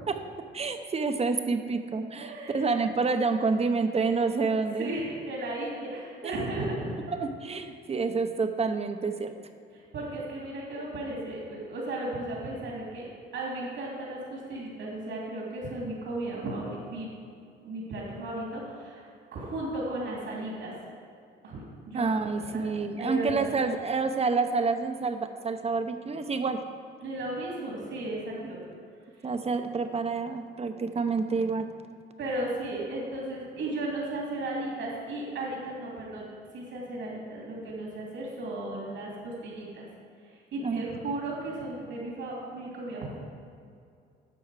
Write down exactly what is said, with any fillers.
Sí, eso es típico. Te sale por allá un condimento de no sé dónde. Sí, de la India. Sí, eso es totalmente cierto. Porque es que mira que me parece, eh, o sea, me puse a pensar en que a mí me encantan las costillitas, o sea, creo que son mi comida favorita, mi, mi plato favorito, junto con las alitas. Ay, yo amo Ay, las alitas, sí. de Aunque la verdad. salsa, eh, o sea, las salas en salva- salsa barbecue es igual. Lo mismo, sí, exacto. O sea, se prepara prácticamente igual. Pero sí, entonces, y yo no sé hacer alitas, y alitas no, perdón, sí sé hacer alitas, lo que no sé hacer son las costillitas. Y te Ok. juro que son de mi, fa- mi comida